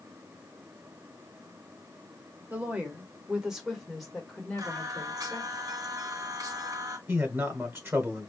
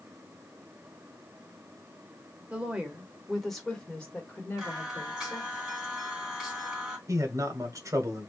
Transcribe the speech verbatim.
The lawyer, with a swiftness that could never have been expected. He had not much trouble in